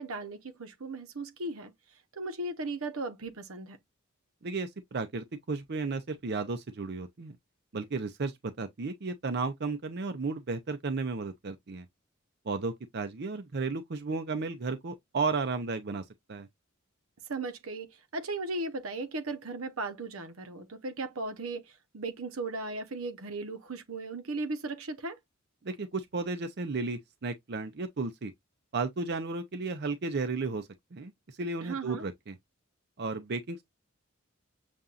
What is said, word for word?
डालने की खुशबू महसूस की है, तो मुझे ये तरीका तो अब भी पसंद है। देखिए, ऐसी प्राकृतिक खुशबुएं न सिर्फ यादों से जुड़ी होती हैं, बल्कि रिसर्च बताती है कि ये तनाव कम करने और मूड बेहतर करने में मदद करती हैं। पौधों की ताजगी और घरेलू खुशबुओं का मेल घर को और आरामदायक बना सकता है। समझ गई। अच्छा, ये मुझे ये बताइए कि अगर घर में पालतू जानवर हो, तो फिर क्या पौधे, बेकिंग सोडा या फिर ये घरेलू खुशबुएँ उनके लिए भी सुरक्षित हैं? देखिए, कुछ पौधे जैसे लिली, स्नेक प्लांट या तुलसी पालतू जानवरों के लिए हल्के जहरीले हो सकते हैं, इसीलिए उन्हें हाँ, दूर हाँ। रखें। और बेकिंग